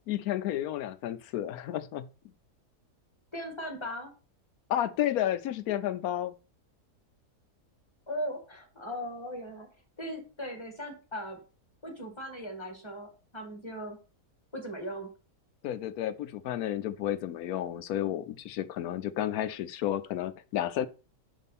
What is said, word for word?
一天可以用两三次。电饭煲。啊，对的，就是电饭煲。哦哦，原来对对对，像呃不煮饭的人来说，他们就不怎么用。对对对，不煮饭的人就不会怎么用，所以我就是可能就刚开始说可能两三